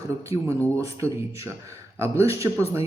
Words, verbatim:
років минулого сторіччя, а ближче познайомитися